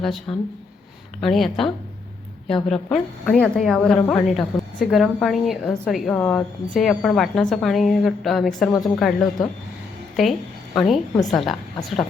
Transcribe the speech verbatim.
छान. आणि आता यावर आपण आणि आता यावर गरम पाणी टाकून जे गरम पाणी सॉरी जे आपण वाटणाचं पाणी मिक्सरमधून काढलं होतं ते आणि मसाला असं टाकू.